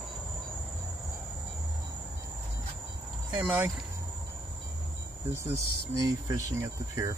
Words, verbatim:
Hey Mike, this is me fishing at the pier